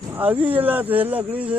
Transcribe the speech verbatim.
આવી ગયેલા છે લકડી છે।